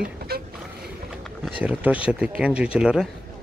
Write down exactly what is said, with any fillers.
Sira tosh chatayotgan jo'jalari